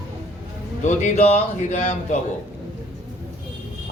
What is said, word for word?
দদিদং হৃদয়ং তব।